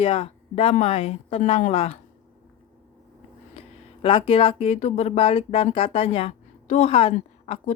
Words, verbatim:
Ya, damai, tenanglah. Laki-laki itu berbalik dan katanya, Tuhan, aku